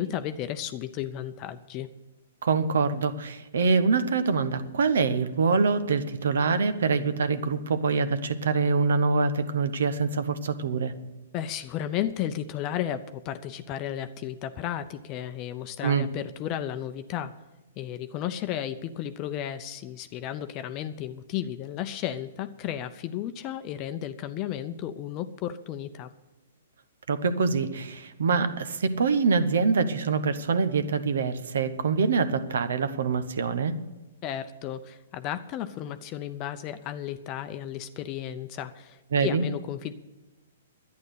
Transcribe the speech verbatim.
Aiuta a vedere subito i vantaggi. Concordo. E un'altra domanda, qual è il ruolo del titolare per aiutare il gruppo poi ad accettare una nuova tecnologia senza forzature? Beh, sicuramente il titolare può partecipare alle attività pratiche e mostrare Mm, apertura alla novità e riconoscere i piccoli progressi, spiegando chiaramente i motivi della scelta, crea fiducia e rende il cambiamento un'opportunità. proprio così. Ma se poi in azienda ci sono persone di età diverse, conviene adattare la formazione? Certo, adatta la formazione in base all'età e all'esperienza. Chi ha Vedi? meno confidenza